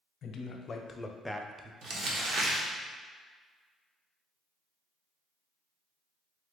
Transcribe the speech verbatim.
I do not like to look back.